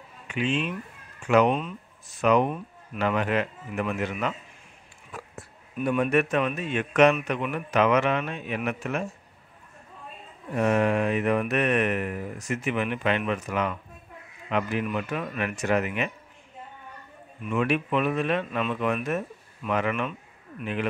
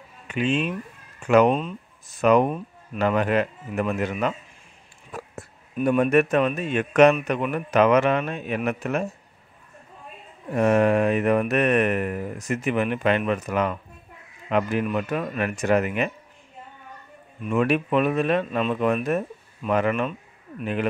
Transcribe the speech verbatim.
க்ளீம் க்ளௌம் சௌம் நமக இந்த மந்திரம் தான். இந்த மந்திரத்தை வந்து எக்காரணத்தை கொண்டும் தவறான எண்ணத்தில் இதை வந்து சித்தி பண்ணி பயன்படுத்தலாம் அப்படின்னு மட்டும் நினச்சிடாதீங்க. நொடி பொழுதில் நமக்கு வந்து மரணம் நிகழ